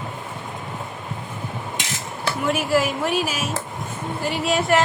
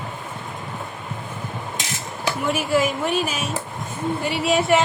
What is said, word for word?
মুড়ি কই? মুড়ি নাই, মুড়ি নিয়ে আসা।